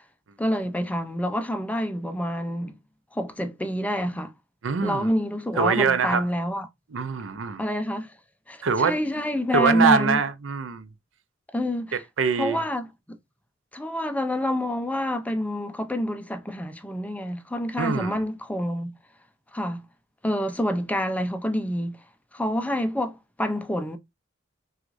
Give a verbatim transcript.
อืมก็เลยไปทำแล้วก็ทำได้อยู่ประมาณหกถึงเจ็ดปีได้อะค่ะอืมแล้วทีนี้รู้สึกถือว่าเยว่ามันตัอะนะครับนแล้วอะอืมอืมอะไรนะคะถือใว่าช่ๆถือว่านานนานนะอืมเออเจ็ดปีเพราะว่าเพราะว่าตอนนั้นเรามองว่าเป็นเขาเป็นบริษัทมหาชนด้วยไงค่อนข้างอืมจะมั่นคงค่ะเอ่อสวัสดิการอะไรเขาก็ดีเขาให้พวกปันผล